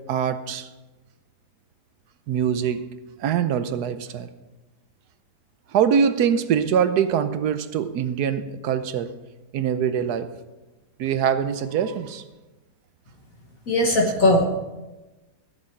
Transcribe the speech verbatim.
arts, music, and also lifestyle. How do you think spirituality contributes to Indian culture in everyday life? Do you have any suggestions? Yes, of course.